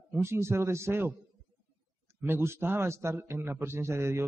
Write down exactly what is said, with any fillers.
un sincero deseo. Me gustaba estar en la presencia de Dios.